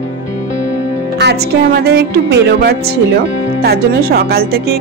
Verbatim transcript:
আজকে আমাদের একটু বেরোবার ছিল, তার জন্য সকাল থেকে